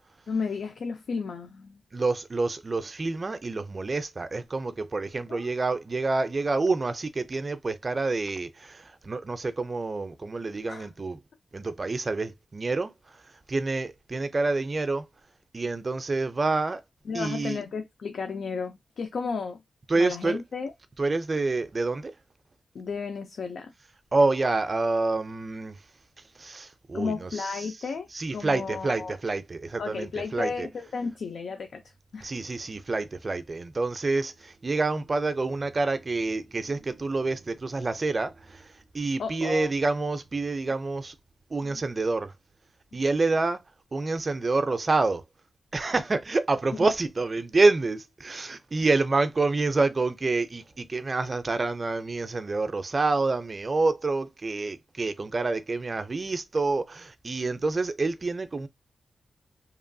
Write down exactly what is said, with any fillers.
No me digas que lo filma. Los, los, los filma y los molesta. Es como que, por ejemplo, llega, llega, llega uno así que tiene pues cara de, no, no sé cómo, cómo le digan en tu, en tu país, tal vez ñero. Tiene, tiene cara de ñero y entonces va Me vas a y... tener que explicar, ñero. Que es como ¿Tú para la eres, tú eres, gente tú eres de, de dónde? de Venezuela. Oh, ya. am, Uy, Como no sé. flaite, Sí, flaite, flaite, como... flaite, Ok, exactamente, flaite flaite. está en Chile, ya te cacho. Sí, sí, sí, flaite, flaite. Entonces llega un pata con una cara que, que si es que tú lo ves, te cruzas la acera y Oh, pide, oh. digamos, pide, digamos, un encendedor. Y él le da un encendedor rosado. A propósito, ¿me entiendes? Y el man comienza con que, ¿y, y qué me vas a estar dando a mí encendedor rosado? Dame otro, que, que con cara de que me has visto. Y entonces él tiene como